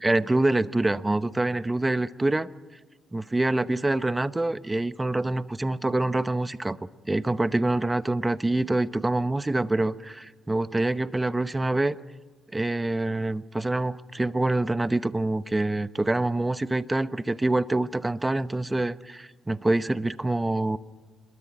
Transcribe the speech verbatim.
En el club de lectura, cuando tú estabas en el club de lectura, me fui a la pieza del Renato y ahí con el rato nos pusimos a tocar un rato música, po. Y ahí compartí con el Renato un ratito y tocamos música, pero me gustaría que para la próxima vez eh, pasáramos tiempo con el Renatito, como que tocáramos música y tal, porque a ti igual te gusta cantar, entonces nos podéis servir como